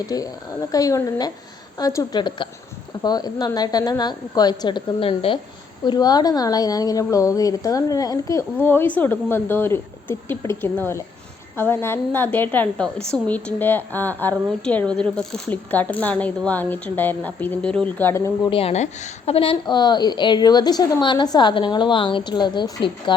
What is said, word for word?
അത് കൈ കൊണ്ട് തന്നെ ചുട്ടെടുക്കാം. അപ്പോൾ ഇത് നന്നായിട്ട് തന്നെ ഞാൻ കുഴച്ചെടുക്കുന്നുണ്ട്. ഒരുപാട് നാളായി ഞാനിങ്ങനെ വ്ളോഗ് ചെയ്തിട്ട്, അതുകൊണ്ട് എനിക്ക് വോയിസ് കൊടുക്കുമ്പോൾ എന്തോ ഒരു തെറ്റിപ്പിടിക്കുന്ന പോലെ. അപ്പോൾ ഞാൻ ഇന്ന് ആദ്യമായിട്ടാണ് കേട്ടോ ഒരു സുമീറ്റിൻ്റെ അറുന്നൂറ്റി എഴുപത് രൂപയ്ക്ക് ഫ്ലിപ്കാർട്ടിൽ നിന്നാണ് ഇത് വാങ്ങിയിട്ടുണ്ടായിരുന്നത്. അപ്പോൾ ഇതിൻ്റെ ഒരു ഉദ്ഘാടനം കൂടിയാണ്. അപ്പോൾ ഞാൻ എഴുപത് ശതമാനം സാധനങ്ങൾ വാങ്ങിയിട്ടുള്ളത് ഫ്ലിപ്കാർട്ട്